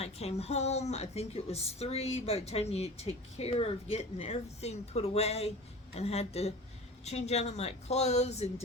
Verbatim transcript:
I came home, I think it was three, by the time you take care of getting everything put away, and had to change out of my clothes and